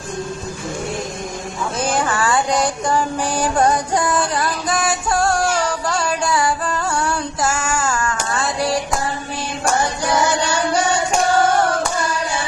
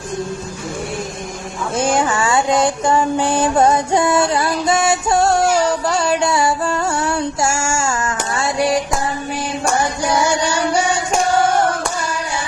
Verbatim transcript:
એ હારે તમે બજરંગ છો બળવંતા, હારે તમે બજરંગ